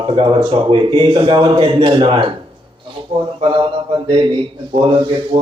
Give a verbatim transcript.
Kagawad Shockwave. Kay Kagawad Edner naman. Ako po, nung panahon ng pandemic, nag-volunteer po